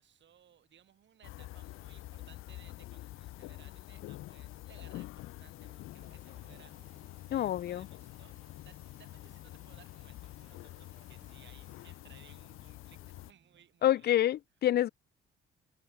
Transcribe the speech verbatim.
Pasó, digamos, una etapa muy importante de, de cuando estuviste en ver anime a pues le agarré constancia porque aunque ese juego era muy Obvio. molesto, tal, realmente sí no te puedo dar como el top uno top dos porque sí, ahí entraría en un conflicto muy, muy Ok, grande. tienes